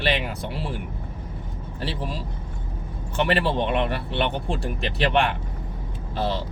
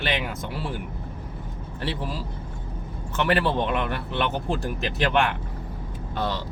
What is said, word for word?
แรงอ่ะสองหมื่นอันนี้ผมเขาไม่ได้มาบอกเรานะเราก็พูดถึงเปรียบเทียบว่าเออ